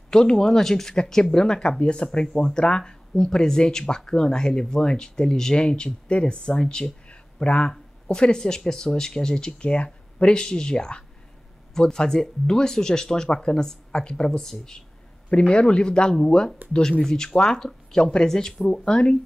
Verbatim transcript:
Todo ano a gente fica quebrando a cabeça para encontrar um presente bacana, relevante, inteligente, interessante para oferecer às pessoas que a gente quer prestigiar. Vou fazer duas sugestões bacanas aqui para vocês. Primeiro, o livro da Lua dois mil e vinte e quatro, que é um presente para o ano inteiro.